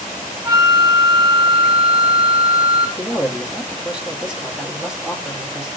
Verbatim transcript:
You know already, not the first one, just count. We must off the latest.